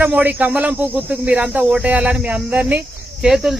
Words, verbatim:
మోడీ కమలం పువ్వు గుర్తుకు మీరంతా ఓటేయాలని మీ అందరినీ చేతులు